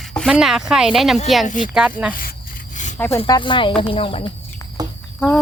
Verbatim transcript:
มันหนาไข่ได้น้ำเกียงกีกัดนะให้เพิ่นตัดไม้กับพี่น้องบัดนี้